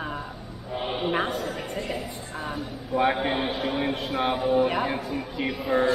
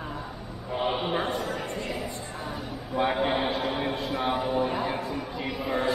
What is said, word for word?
uh, masterpieces. Um, Black-inch, two-inch novel, yep. Handsome Keeper.